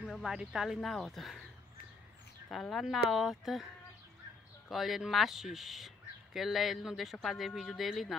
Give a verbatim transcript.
Meu marido tá ali na horta. Tá lá na horta colhendo machixe. Porque ele, ele não deixa eu fazer vídeo dele não.